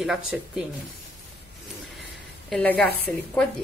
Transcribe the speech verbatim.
i laccettini e legarseli qua dietro.